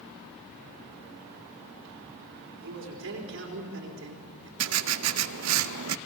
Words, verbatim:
He was Lieutenant Calhoun Pennington.